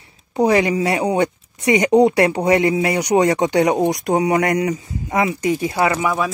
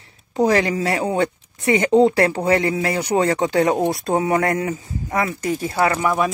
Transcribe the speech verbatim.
puhelimeen uudet, siihen uuteen puhelimeen jo suojakoteilo uusi tuommoinen antiikin harmaa vai